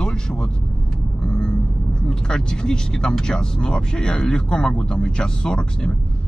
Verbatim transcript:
дольше, вот, скажем, технически там час, но вообще я легко могу там и час сорок с ними